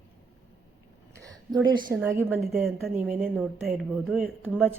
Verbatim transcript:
ನೋಡಿ ಎಷ್ಟು ಚೆನ್ನಾಗಿ ಬಂದಿದೆ ಅಂತ ನೀವೇನೇ ನೋಡ್ತಾ ಇರ್ಬೋದು. ತುಂಬ